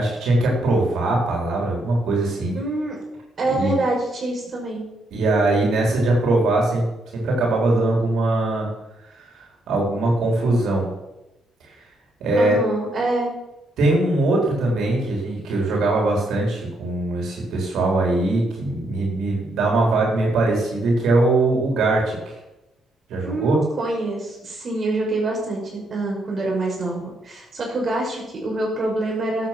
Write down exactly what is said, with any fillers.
Acho que tinha que aprovar a palavra, alguma coisa assim. Hum, é E, verdade, tinha isso também. e aí, nessa de aprovar, sempre, sempre acabava dando alguma, alguma confusão. Aham, é. Tem um outro também que, a gente, que eu jogava bastante com esse pessoal aí, que me, me dá uma vibe meio parecida, que é o, o Gartic. Já Hum, jogou? conheço. Sim, eu joguei bastante, ah, quando eu era mais nova. Só que o Gartic, o meu problema era